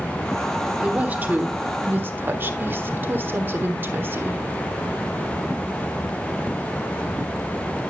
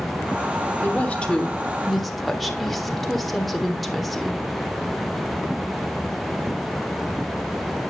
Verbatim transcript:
I wish to, in its touch, a subtle sense of intimacy.